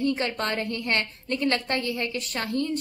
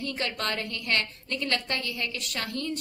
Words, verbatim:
नहीं कर पा रहे हैं, लेकिन लगता यह है कि शाहीन